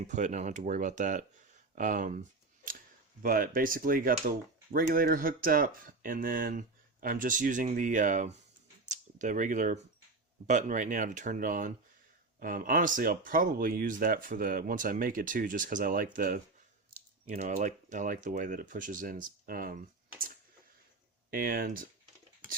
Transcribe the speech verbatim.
input, and I don't have to worry about that. Um, but basically got the regulator hooked up, and then I'm just using the uh, the regular button right now to turn it on. Um, honestly, I'll probably use that for the once I make it too, just because I like the, you know, I like I like the way that it pushes in. Um, and